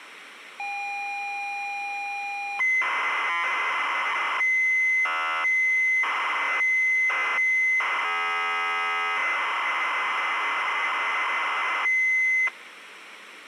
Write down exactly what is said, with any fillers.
(no speech)